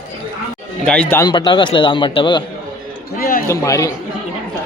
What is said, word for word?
गाईस दानपट्टा कसला दानपट्टा बघा एकदम भारी.